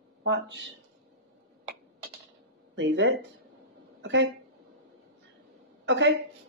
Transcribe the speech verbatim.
Watch. Leave it. Okay. Okay.